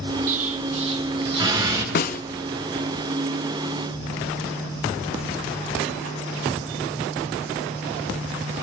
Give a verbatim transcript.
(no speech)